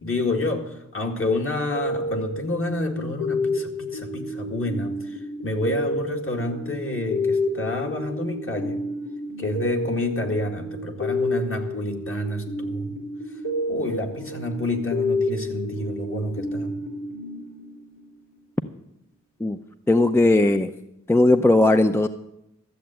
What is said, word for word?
digo yo. Aunque una, cuando tengo ganas de probar una pizza, pizza, pizza buena, me voy a un restaurante que está bajando mi calle, que es de comida italiana. Te preparan unas napolitanas, tú. Uy, la pizza napolitana no tiene sentido, lo bueno que está. Uf, tengo que, tengo que probar entonces.